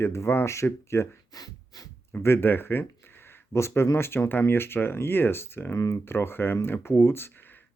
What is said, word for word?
dwa szybkie wydechy, bo z pewnością tam jeszcze jest trochę płuc,